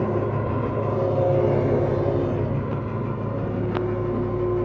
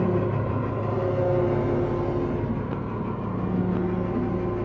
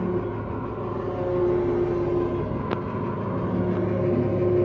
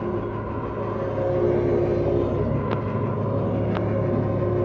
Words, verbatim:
(no speech)